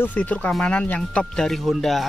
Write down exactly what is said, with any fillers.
Itu fitur keamanan yang top dari Honda.